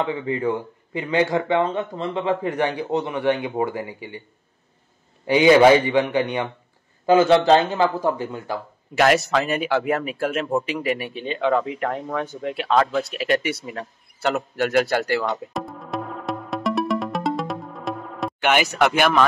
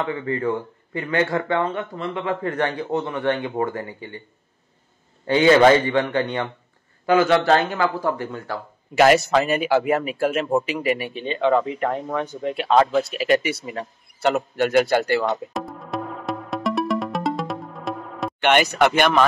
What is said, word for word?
पे भी भीड़ होगा, फिर मैं घर पे आऊंगा तो मम्मी पापा फिर जाएंगे, वो दोनों जाएंगे वोट देने के लिए। यही है भाई जीवन का नियम। चलो जब जाएंगे मैं आपको तब देख मिलता हूँ। गाइस फाइनली अभी हम निकल रहे हैं वोटिंग देने के लिए और अभी टाइम हुआ है सुबह के आठ बज के इकतीस मिनट। चलो जल्द जल्द चलते हैं वहाँ पे। गाइस अभी हम